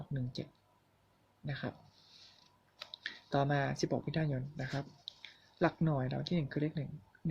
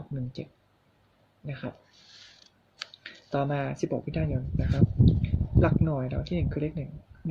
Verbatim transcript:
หนึ่งเจ็ดนะครับต่อมาสิบหกมิถุนายนนะครับหลักหน่วยเราที่หนึ่งคือเลขหนึ่ง